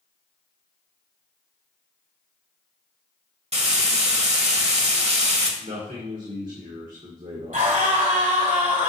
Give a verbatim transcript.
Nothing is easier, said Zadok.